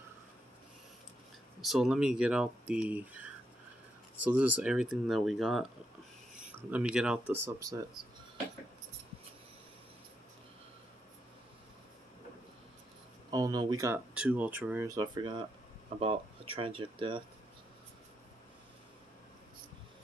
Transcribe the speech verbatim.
So let me get out the, so this is everything that we got. Let me get out the subsets. Oh no, we got two ultra rares. I forgot about a tragic death.